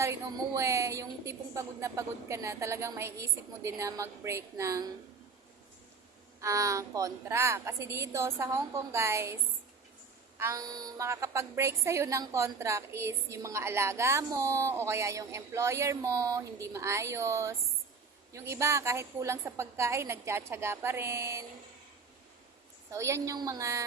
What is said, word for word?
na rin umuwi, yung tipong pagod na pagod ka na, talagang maiisip mo din na mag-break ng uh, contract. Kasi dito sa Hong Kong guys, ang makakapag-break sa'yo ng contract is yung mga alaga mo o kaya yung employer mo, hindi maayos. Yung iba, kahit kulang sa pagkain, nagtsatsaga pa rin. So, yan yung mga